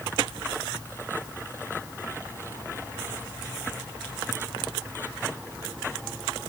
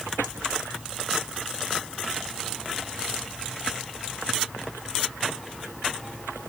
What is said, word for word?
(no speech)